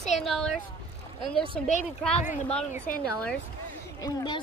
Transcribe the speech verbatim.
Sand dollars, and there's some baby crabs in the bottom of the sand dollars, and there's